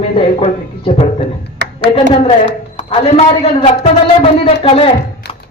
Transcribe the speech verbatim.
ಹೇಳ್ಕೊಳ್ಲಿಕ್ಕೆ ಇಚ್ಛೆ ಪಡ್ತೇನೆ. ಯಾಕಂತಂದ್ರೆ ಅಲೆಮಾರಿಗಳ ರಕ್ತದಲ್ಲೇ ಬಂದಿದೆ ಕಲೆ.